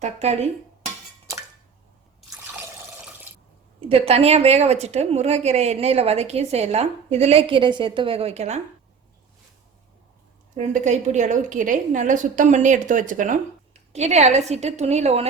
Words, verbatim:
தக்காளி. இதை தனியாக வேக வச்சுட்டு முருங்கைக்கீரை எண்ணெயில் வதக்கியும் செய்யலாம். இதிலே கீரை சேர்த்து வேக வைக்கலாம். ரெண்டு கைப்பிடி அளவு கீரை நல்லா சுத்தம் பண்ணி எடுத்து வச்சுக்கணும். கீரை அலசிட்டு துணியில் உண